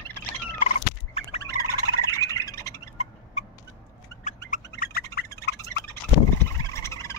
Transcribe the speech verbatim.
(no speech)